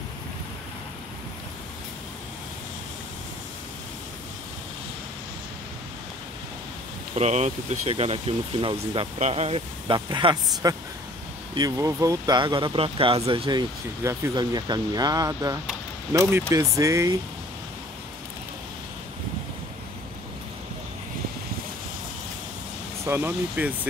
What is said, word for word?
Pronto, tô chegando aqui no finalzinho da praia, da praça. E vou voltar agora pra casa, gente. Já fiz a minha caminhada, não me pesei. Só não me pesei.